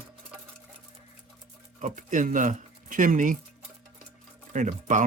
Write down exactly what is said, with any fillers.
up in the chimney, trying to bounce